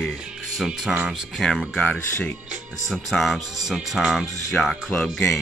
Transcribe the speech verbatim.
Yeah, sometimes the camera gotta shake, and sometimes, sometimes it's Yacht Club game.